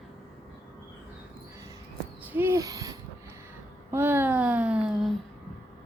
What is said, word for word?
Wah.